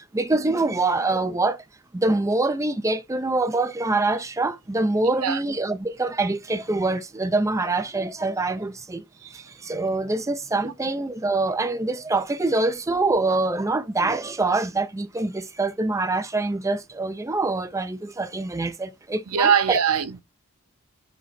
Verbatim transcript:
Because you know what, uh, what the more we get to know about Maharashtra, the more Yeah. we uh, become addicted towards the Maharashtra itself, I would say. So this is something, uh, and this topic is also uh, not that short that we can discuss the Maharashtra in just uh, you know twenty to thirty minutes. It it might Yeah, take. yeah.